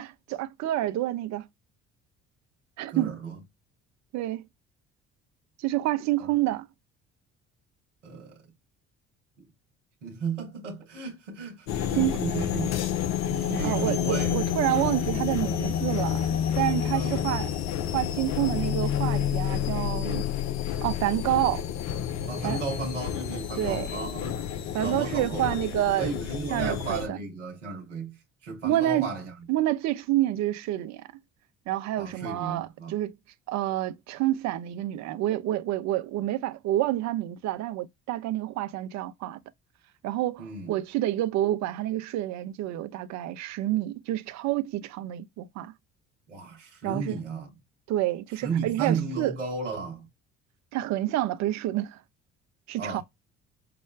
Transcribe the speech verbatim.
就是割耳朵那个。割耳朵。对，就是画星空的。呃，啊，我我我突然忘记他的名字了，但是他是画画星空的那个画家叫哦梵高。啊，梵高，梵高，对对，梵高对，啊，我知梵高道，我知道，我是画那个我以为是莫奈画向日葵的。的这个向日葵，是梵高画莫奈的向日葵。莫奈最出名的就是睡莲，然后还有啊，什睡莲啊。么就是呃撑伞的一个女人，我也我也我也我我没法我忘记她名字了，但是我大概那个画像这样画的。然后我嗯。去的一个博物馆，它那个睡莲就有大概十米，就是超级长的一幅画。哇，十然后是米啊，对，就是十米而且它有三层楼四，高了。它横向的不是竖的，是长。啊。